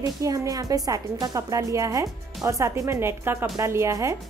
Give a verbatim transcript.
देखिए हमने यहाँ पे सैटिन का कपड़ा लिया है और साथ ही में नेट का कपड़ा लिया है।